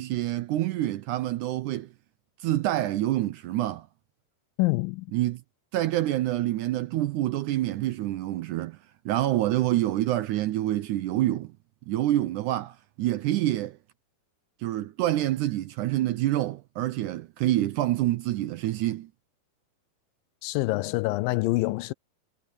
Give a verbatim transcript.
一些公寓，他们都会自带游泳池嘛。嗯你在这边的里面的住户都可以免费使用游泳池，然后我就会有一段时间就会去游泳。游泳的话也可以就是锻炼自己全身的肌肉，而且可以放松自己的身心。是的，是的，那游泳是